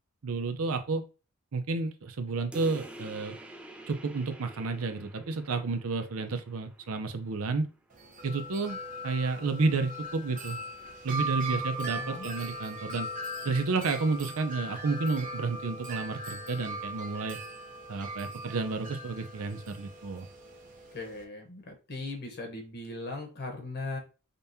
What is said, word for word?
Dulu tuh aku mungkin sebulan tuh, eee, cukup untuk makan aja gitu, tapi setelah aku mencoba freelancer sela selama sebulan, itu tuh kayak lebih dari cukup gitu, lebih dari biasanya aku dapat selama di kantor dan dari situlah kayak aku memutuskan, eee, aku mungkin mau berhenti untuk ngelamar kerja dan kayak memulai, eee, apa ya, pekerjaan baruku sebagai freelancer gitu. Oke, berarti bisa dibilang karena